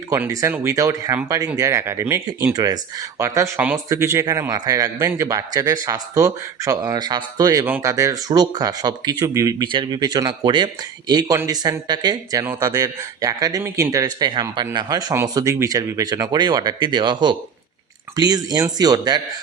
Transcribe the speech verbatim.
Condition without hampering দেয়ার academic interest. অর্থাৎ সমস্ত কিছু এখানে মাথায় রাখবেন যে বাচ্চাদের স্বাস্থ্য স্বাস্থ্য এবং তাদের সুরক্ষা সব কিছু বিচার বিবেচনা করে এই কন্ডিশনটাকে যেন তাদের অ্যাকাডেমিক ইন্টারেস্টে হ্যাম্পার না হয়, সমস্ত দিক বিচার বিবেচনা করে এই অর্ডারটি দেওয়া হোক। Please ensure that